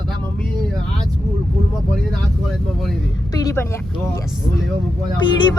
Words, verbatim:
mummy આ school સ્કૂલમાં ભણી આ કોલેજમાં ભણી હતી પીડી પણ યસ હું લેવા મૂકવા જાવ પીડી